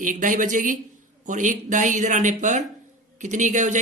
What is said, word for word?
एक दाही बचेगी और एक दाही इधर आने पर कितनी इकाई हो जाएगी,